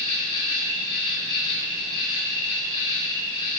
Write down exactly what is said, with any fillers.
(no speech)